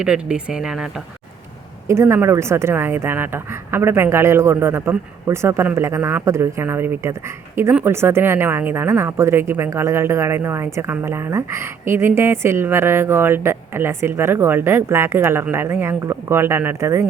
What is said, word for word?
ഒരു ഡിസൈനാണ് കേട്ടോ. ഇത് നമ്മുടെ ഉത്സവത്തിന് വാങ്ങിയതാണ് കേട്ടോ. അവിടെ ബംഗാളികൾ കൊണ്ടുവന്നപ്പം ഉത്സവപ്പറമ്പിലൊക്കെ നാൽപ്പത് രൂപയ്ക്കാണ് അവർ വിറ്റത്. ഇതും ഉത്സവത്തിന് തന്നെ വാങ്ങിയതാണ്. നാൽപ്പത് രൂപയ്ക്ക് ബംഗാളികളുടെ കടയിൽ നിന്ന് വാങ്ങിച്ച കമ്മലാണ്. ഇതിൻ്റെ സിൽവർ ഗോൾഡ് അല്ല സിൽവർ ഗോൾഡ് ബ്ലാക്ക് കളറുണ്ടായിരുന്നു. ഞാൻ ഗോൾഡാണ് എടുത്തത്.